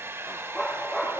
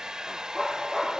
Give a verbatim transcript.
(no speech)